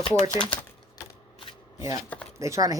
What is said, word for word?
Fortune. Yeah. They're trying to